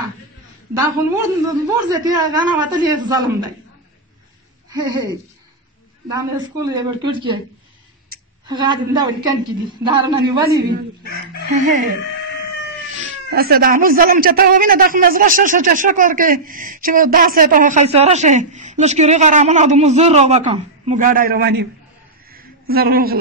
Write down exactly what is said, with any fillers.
دا خو لوړ زیاتې غاڼه وتلې ظلم دی دا مې سکول دی ورکوټ کې هغه د دا ولیکن کې دي دا هر نه نیولې وي هسه دا نو ظلم چې ته ووینه دا خو مزغه شه شه چې شکر کې چې داسې ته خلساره شي لشکري غرامونه د مزور را وکړه موږ ګاډی روانې زر